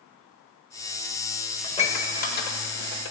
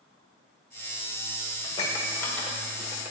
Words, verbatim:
(no speech)